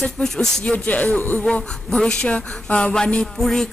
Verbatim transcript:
सचमुच उस वो भविष्यवाणी पूरी